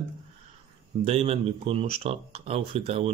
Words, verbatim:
دايما بيكون مشتق أو في تأويل